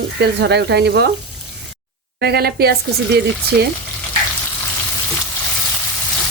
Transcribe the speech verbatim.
তেল ঝরাই উঠাই নিব। এখানে পেঁয়াজ কুচি দিয়ে দিচ্ছি।